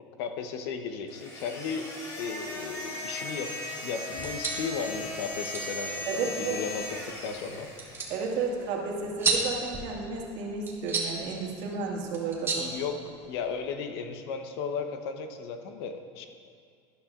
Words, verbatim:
K P S S'ye gireceksin. Kendi e, işini yap, yapma isteği var mı K P S S'ler? Evet. Bilgilerini okuduktan sonra. Evet evet, K P S S'de zaten kendi mesleğimi istiyorum. Yani endüstri mühendisi olarak atanacağım. Yok ya, öyle değil. Endüstri mühendisi olarak atanacaksın zaten de.